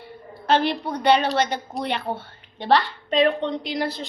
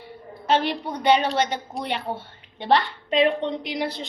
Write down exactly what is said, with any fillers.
kami pong dalawa ng kuya ko. Diba? Pero kunti ng